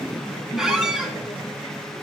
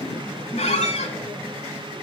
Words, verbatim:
(no speech)